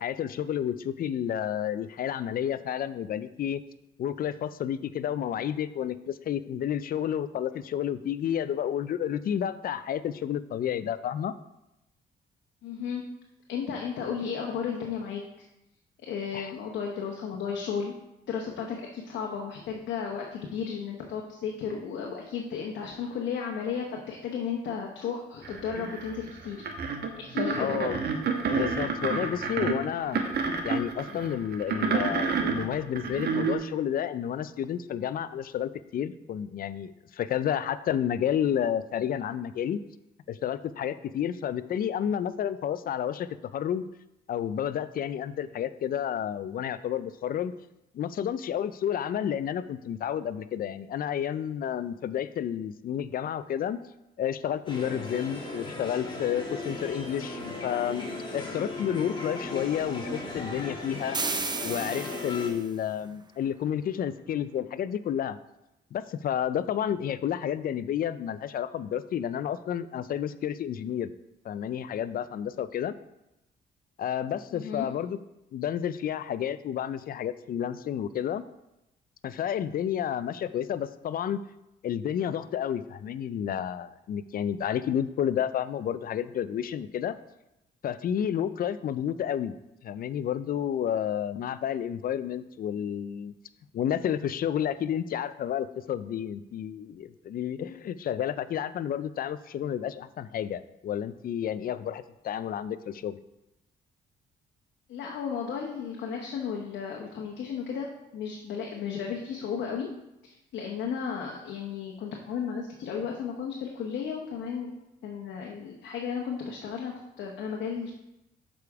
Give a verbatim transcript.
حياه الشغل وتشوفي ال- الحياه العمليه فعلا، ويبقى ليكي ورك لايف خاصه بيكي كده ومواعيدك، وانك تصحي تنزلي الشغل وتخلصي الشغل وتيجي يا دوب، والروتين بقى بتاع حياه الشغل الطبيعي ده، فاهمه؟ مهم. انت انت قولي ايه اخبار الدنيا معاك؟ اه، موضوع الدراسة، موضوع الشغل. الدراسة بتاعتك اكيد صعبة ومحتاجة وقت كبير ان انت تقعد تذاكر و... واكيد انت عشان كلية عملية فبتحتاج ان انت تروح تتدرب وتنزل كتير. احكي لي كده. اه بالظبط. والله بصي، وانا يعني اصلا ال- ال- المميز بالنسبه لي في موضوع الشغل ده ان وانا ستودنت في الجامعه انا اشتغلت كتير، كنت يعني في كذا حتى من مجال خارجا عن مجالي، اشتغلت في حاجات كتير. فبالتالي اما مثلا خلاص على وشك التخرج او بدات يعني انزل حاجات كده وانا يعتبر بتخرج، ما اتصدمتش قوي بسوق العمل، لان انا كنت متعود قبل كده. يعني انا ايام في بدايه سنين الجامعه وكده اشتغلت مدرب جيم، واشتغلت كول سنتر انجلش، فاختلطت بالورك لايف شويه وشفت الدنيا فيها، وعرفت الكوميونيكيشن سكيلز الحاجات دي كلها. بس فده طبعا هي كلها حاجات جانبيه مالهاش علاقه بدراستي، لان انا اصلا انا سايبر سكيورتي انجينير، فاهماني؟ حاجات بقى في هندسه وكده. آه، بس مهم. فبرضو بنزل فيها حاجات وبعمل فيها حاجات فريلانسنج وكده، فالدنيا ماشيه كويسه. بس طبعا الدنيا ضغط قوي، فاهماني؟ ال- انك يعني يبقى عليكي لود كل ده، فاهمه؟ وبرده حاجات جرادويشن وكده، ففي الورك لايف مضغوطه قوي، فاهماني؟ برضو آه، مع بقى الانفايرمنت وال... والناس اللي في الشغل، اكيد انت عارفه بقى القصص دي، انت بتبقي شغاله، فاكيد عارفه ان برضو التعامل في الشغل ما بيبقاش احسن حاجه. ولا انت يعني ايه اخبار حته التعامل عندك في الشغل؟ لا، هو موضوع الكونكشن والكوميونيكيشن وكده مش بلا مش بقابل فيه صعوبة قوي. لان انا يعني كنت بتعامل مع ناس كتير قوي وقت ما كنت في الكلية، وكمان كان الحاجة اللي انا كنت بشتغلها، كنت انا مجال